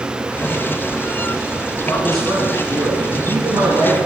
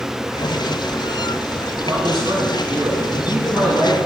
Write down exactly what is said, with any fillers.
Not this way. Keep my right.